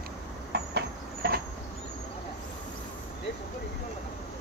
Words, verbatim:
(no speech)